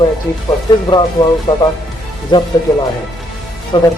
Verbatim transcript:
याची पस्तीस ग्राहक वाळू साठा जप्त केला आहे. सदर